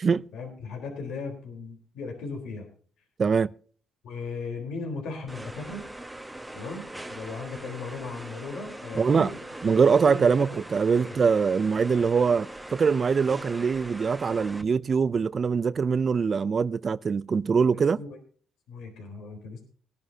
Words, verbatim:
فاهم الحاجات اللي هي بيركزوا فيها. تمام. ومين المتاح من الدكاتره. تمام، لو عندك اي معلومه عن الموضوع ده هو ابعتها لي. انا من غير قطع كلامك كنت قابلت آه، المعيد اللي هو فاكر المعيد اللي هو كان ليه فيديوهات على اليوتيوب اللي كنا بنذاكر منه المواد بتاعة الكنترول وكده. اسمه ايه اسمه ايه كان هو كان اسمه